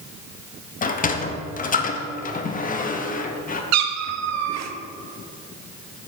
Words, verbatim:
(no speech)